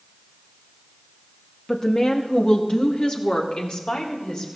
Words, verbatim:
But the man who will do his work in spite of his